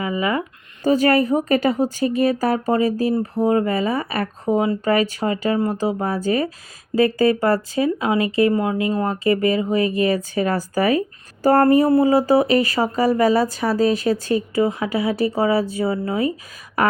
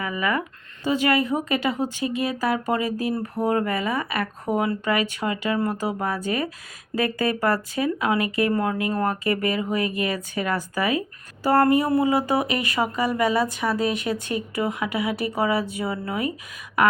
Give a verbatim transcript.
বেলা। তো যাই হোক, এটা হচ্ছে গিয়ে তার পরের দিন ভোরবেলা। এখন প্রায় ছয়টার মতো বাজে। দেখতেই পাচ্ছেন অনেকেই মর্নিং ওয়াকে বের হয়ে গিয়েছে রাস্তায়। তো আমিও মূলত এই সকালবেলা ছাদে এসেছি একটু হাঁটাহাঁটি করার জন্যই।